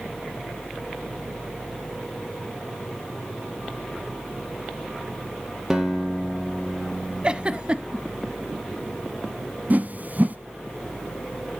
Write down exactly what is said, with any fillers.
(no speech)